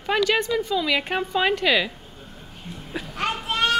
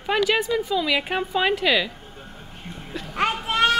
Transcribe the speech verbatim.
Find Jasmine for me, I can't find her.